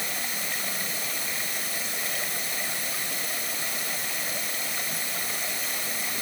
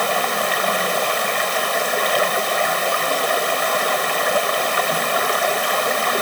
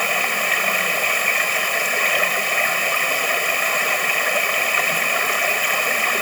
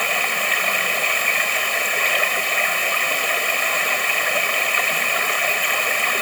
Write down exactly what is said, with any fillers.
(no speech)